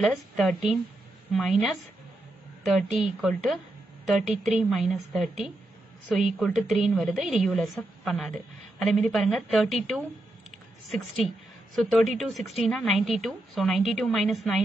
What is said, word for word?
plus thirteen minus thirty equal to thirty-three minus thirty. So equal to three வருது. இது Euler's பண்ணாது. அதே மாதிரி பாருங்க thirty-two sixty. So thirty-two sixty na ninety-two. So ninety-two minus nine